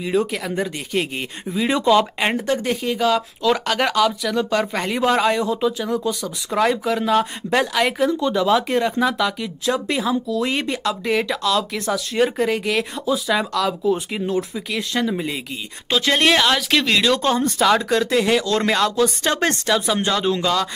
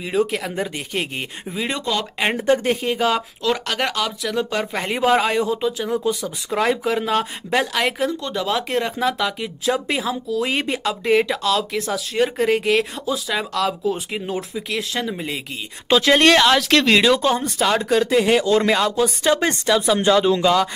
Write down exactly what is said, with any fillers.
Video के अंदर देखेंगे। वीडियो को आप एंड तक देखिएगा और अगर आप चैनल पर पहली बार आए हो तो चैनल को सब्सक्राइब करना, बेल आइकन को दबा के रखना ताकि जब भी हम कोई भी अपडेट आपके साथ शेयर करेंगे उस टाइम आपको उसकी नोटिफिकेशन मिलेगी। तो चलिए आज के वीडियो को हम स्टार्ट करते हैं और मैं आपको स्टेप बाय स्टेप समझा दूंगा